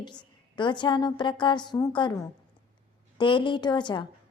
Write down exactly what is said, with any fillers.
ત્વચાનો પ્રકાર શું કરવું? તેલી ત્વચા